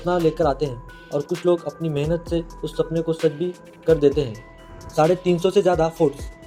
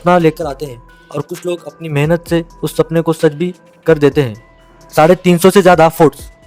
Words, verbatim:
सपना लेकर आते हैं और कुछ लोग अपनी मेहनत से उस सपने को सच भी कर देते हैं। साढ़े तीन सौ से ज़्यादा फोर्ट्स